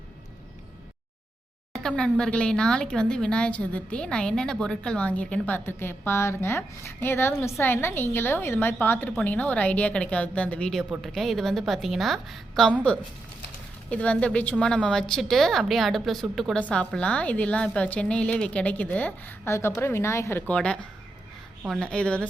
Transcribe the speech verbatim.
வணக்கம் நண்பர்களே, நாளைக்கு வந்து விநாயகர் சதுர்த்தி. நான் என்னென்ன பொருட்கள் வாங்கியிருக்கேன்னு பார்த்துருக்கேன் பாருங்கள். ஏதாவது மிஸ் ஆகினா நீங்களும் இது மாதிரி பார்த்துட்டு போனீங்கன்னா ஒரு ஐடியா கிடைக்காது தான் அந்த வீடியோ போட்டிருக்கேன். இது வந்து பார்த்திங்கன்னா கம்பு. இது வந்து அப்படியே சும்மா நம்ம வச்சுட்டு அப்படியே அடுப்பில் சுட்டு கூட சாப்பிட்லாம். இதெல்லாம் இப்போ சென்னையிலே கிடைக்குது. அதுக்கப்புறம் விநாயகர் கொடை ஒன்று, இது வந்து